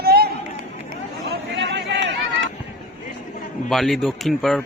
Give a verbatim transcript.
বালি দক্ষিণ পাড়ার